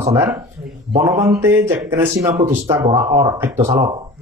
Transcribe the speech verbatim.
বনবান্তে জেক্কেনে সীমা প্রতিষ্ঠা করা আর আত্মচালক